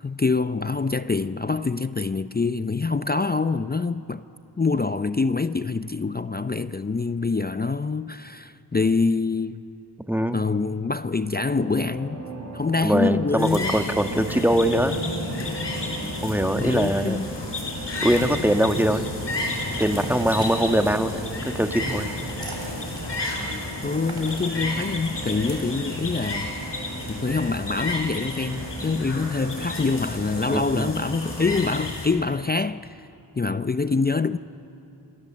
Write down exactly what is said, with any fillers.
Kêu bảo không trả tiền, bảo bắt Tiên trả tiền này kia, em nghĩ không có đâu, nó mua đồ này kia mấy triệu hai chục triệu không, mà không lẽ tự nhiên bây giờ nó đi Ừ. ờ, bắt Ngọc Yên trả nó một bữa ăn, không Xong đáng. rồi xong rồi còn còn còn kêu chia đôi nữa, không hiểu, ý là Uyên nó có tiền đâu mà chia đôi, tiền mặt nó không không không để mang luôn, cứ kêu chia thôi. Ừ, chứ tôi thấy kỳ á, tự nhiên ý là tôi thấy không, bạn bảo nó không vậy đâu em, chứ Uyên nó thêm khắc vô mặt là lâu lâu nữa bảo nó ý bảo ý bảo nó khác, nhưng mà Uyên nó chỉ nhớ đúng